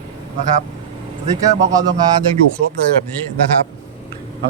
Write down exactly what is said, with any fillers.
นะครับสติ๊กเกอร์บอกโรงงานยังอยู่ครบเลยแบบนี้นะครับ